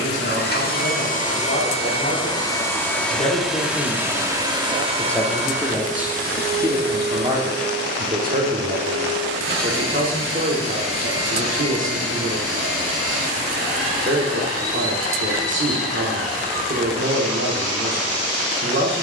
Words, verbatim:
Está muito grande. Tira transformar em professor de médico. Vertical sensorial. Tira sensorial. Very good. See, now, to the ability of